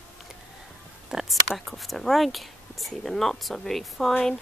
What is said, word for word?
That's back of the rug. You can see the knots are very fine.